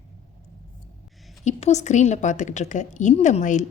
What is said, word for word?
இப்போது ஸ்க்ரீனில் பார்த்துக்கிட்டு இருக்க இந்த மயில்